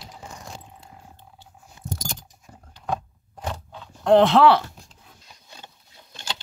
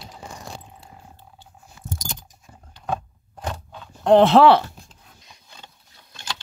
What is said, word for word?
Aha!